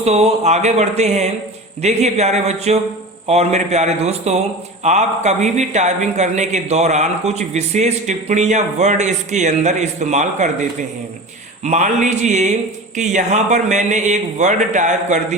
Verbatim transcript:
दोस्तों आगे बढ़ते हैं। देखिए प्यारे बच्चों और मेरे प्यारे दोस्तों, आप कभी भी टाइपिंग करने के दौरान कुछ विशेष टिप्पणी या वर्ड इसके अंदर इस्तेमाल कर देते हैं। मान लीजिए कि यहाँ पर मैंने एक वर्ड टाइप कर दिया